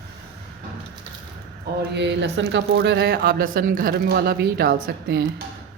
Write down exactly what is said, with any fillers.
और ये लहसुन का पाउडर है, आप लहसुन घर में वाला भी डाल सकते हैं।